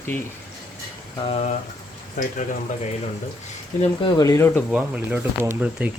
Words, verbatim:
ഈ ഫൈറ്ററൊക്കെ നമ്മുടെ കയ്യിലുണ്ട്. ഇനി നമുക്ക് വെളിയിലോട്ട് പോവാം. വെളിയിലോട്ട് പോകുമ്പോഴത്തേക്ക്